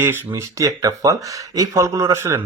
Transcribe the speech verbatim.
বেশ মিষ্টি একটা ফল। এই ফলগুলোর আসলে